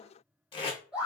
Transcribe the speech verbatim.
(no speech)